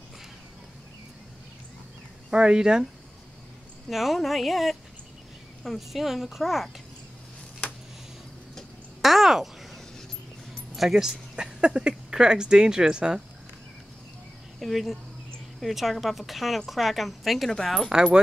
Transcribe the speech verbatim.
Alright, are you done? No, not yet. I'm feeling the crack. Ow! I guess the crack's dangerous, huh? If you're, if you're talking about the kind of crack I'm thinking about. I was.